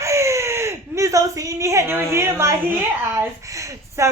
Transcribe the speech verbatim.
你总是你还留意嘛 he as